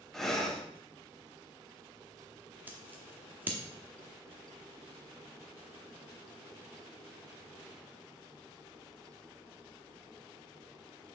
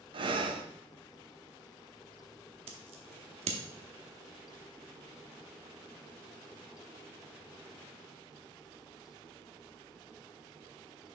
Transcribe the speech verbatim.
(no speech)